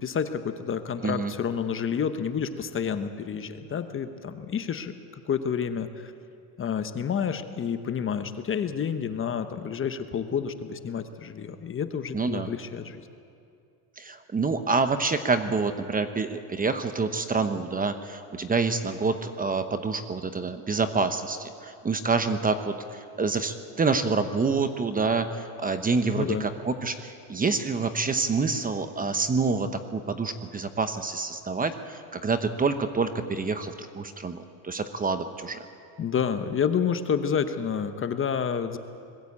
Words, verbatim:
писать какой-то, да, контракт Мгм. все равно на жилье, ты не будешь постоянно переезжать, да, ты там ищешь какое-то время, а, снимаешь и понимаешь, что у тебя есть деньги на там ближайшие полгода, чтобы снимать это жилье, и это уже Ну тебе да. облегчает жизнь. Ну, а вообще, как бы вот, например, пе переехал ты вот в страну, да, у тебя есть на год, а, подушка вот эта, да, безопасности. Ну и, скажем так, вот, э, за вс ты нашел работу, да, а, деньги Ну вроде да. как копишь. Есть ли вообще смысл, а, снова такую подушку безопасности создавать, когда ты только-только переехал в другую страну? То есть откладывать уже? Да, я думаю, что обязательно, когда